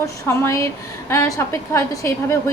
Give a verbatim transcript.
সময়ের সাপেক্ষে হয়তো সেইভাবে